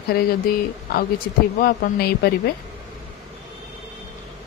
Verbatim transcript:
थे जदि आउ किछि थिबो आपण नै परिबे।